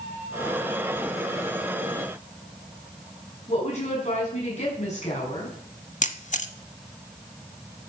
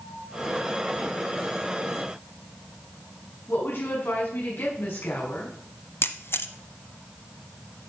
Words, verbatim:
What would you advise me to get, Miss Gower?